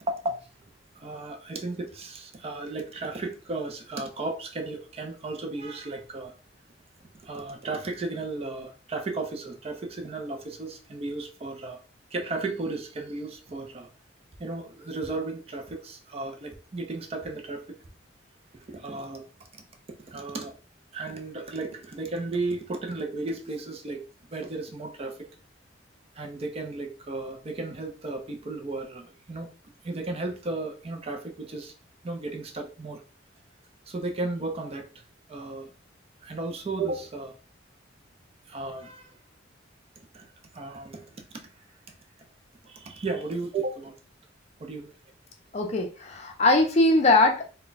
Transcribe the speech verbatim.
Uh, I think it's uh, like traffic uh, s- uh, cops can you can also be used like uh, uh, traffic signal uh, traffic officers. Traffic signal officers can be used for uh, get traffic police can be used for uh, you know resolving traffics uh, like getting stuck in the traffic. Uh, uh, and like they can be put in like various places like where there is more traffic, and they can like uh, they can help the people who are uh, you know they can help the you know traffic which is you know getting stuck more, so they can work on that. uh, and also this uh, um, um, yeah, what do you think about, what do you think? Okay, I feel that